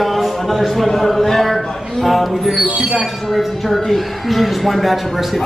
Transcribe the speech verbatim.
Another smoke over there. Um, we do two batches of ribs and turkey, usually just one batch of brisket.